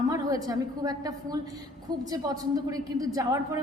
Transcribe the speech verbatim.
আমার হয়েছে, আমি খুব একটা ফুল খুব যে পছন্দ করি, কিন্তু যাওয়ার পরে